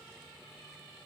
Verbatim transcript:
(no speech)